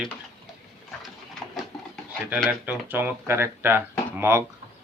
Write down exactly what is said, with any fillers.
সেটা হলো একটা চমৎকার একটা মগ।